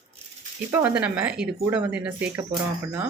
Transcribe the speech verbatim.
இப்போ வந்து நம்ம இது கூட வந்து என்ன சேர்க்க போகிறோம் அப்படின்னா